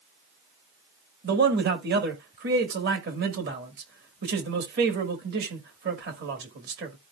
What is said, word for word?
The one without the other creates a lack of mental balance, which is the most favorable condition for a pathological disturbance.